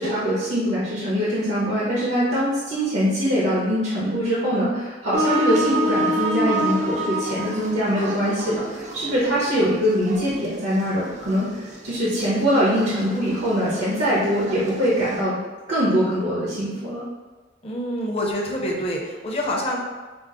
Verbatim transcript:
它的幸福感是成一个正相关。但是它当金钱积累到一定程度之后呢，好像这个幸福感的增加已经和这个钱的增加没有关系了，是不是它是有一个临界点在那儿的？可能就是钱多到一定程度以后呢，钱再多也不会感到更多更多的幸福了。嗯，我觉得特别对。我觉得好像